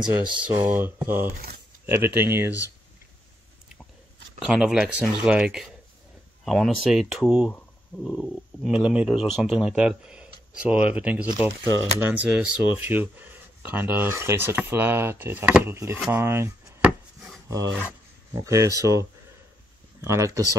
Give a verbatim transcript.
So uh, everything is kind of like, seems like, I want to say two millimeters or something like that. So everything is above the lenses, so if you kind of place it flat, it's absolutely fine. Uh, okay, so I like this